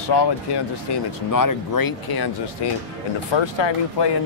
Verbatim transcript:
Solid Kansas team. It's not a great Kansas team. And the first time you play a